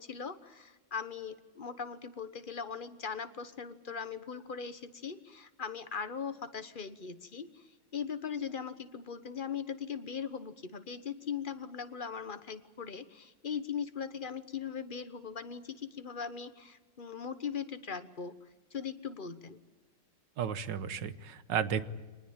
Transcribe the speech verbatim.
ছিল। আমি মোটামুটি বলতে গেলে অনেক জানা প্রশ্নের উত্তর আমি ভুল করে এসেছি। আমি আরও হতাশ হয়ে গিয়েছি। এই ব্যাপারে যদি আমাকে একটু বলতেন যে আমি এটা থেকে বের হব কিভাবে? এই যে চিন্তা ভাবনাগুলো আমার মাথায় ঘোরে, এই জিনিসগুলা থেকে আমি কিভাবে বের হব বা নিজেকে কিভাবে আমি উম মোটিভেটেড রাখবো? যদি একটু বলতেন। অবশ্যই, অবশ্যই। আ দেখ